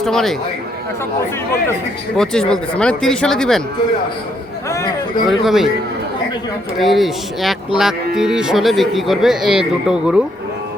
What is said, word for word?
কাস্টমারে পঁচিশ বলতেছে, মানে তিরিশ হলে দিবেন ওইরকমই। তিরিশ, এক লাখ তিরিশ হলে বিক্রি করবে এই দুটো গরু।